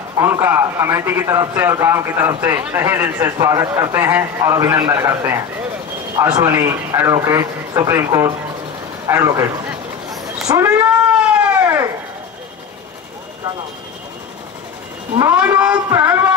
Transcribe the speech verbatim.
उनका कमेटी की तरफ से और गांव की तरफ से तहे दिल से स्वागत करते हैं और अभिनंदन करते हैं। Ashwini advocate, supreme court advocate. सुनिए, मानो पहलवान